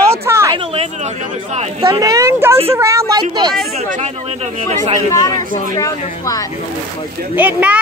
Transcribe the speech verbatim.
whole time. China landed on the other side. The moon goes two, around like two this. China landed on the other side of the moon. It matters.